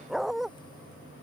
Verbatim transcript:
(no speech)